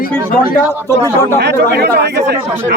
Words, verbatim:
চব্বিশ ঘন্টা চব্বিশ ঘন্টা